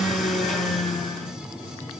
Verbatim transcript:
(no speech)